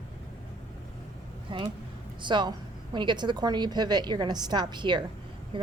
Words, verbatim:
Okay, so when you get to the corner you pivot, you're going to stop here.